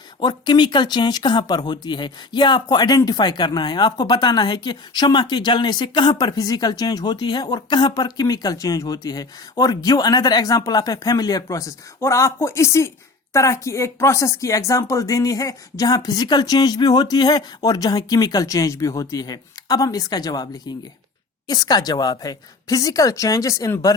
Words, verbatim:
और chemical change कहां पर होती है, यह आपको आइडेंटिफाई करना है। आपको बताना है कि शम्मा के जलने से कहां पर फिजिकल चेंज होती है और कहां पर केमिकल चेंज होती है। और give another example of A familiar process. और आपको इसी तरह की एक प्रोसेस की एग्जांपल देनी है जहां फिजिकल चेंज भी होती है और जहां केमिकल चेंज भी होती है। अब हम इसका जवाब लिखेंगे। इसका जवाब है फिजिकल चेंजेस इन